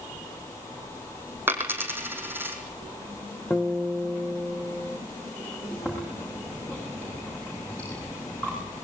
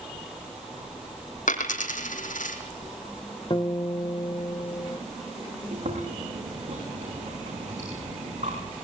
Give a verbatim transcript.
(no speech)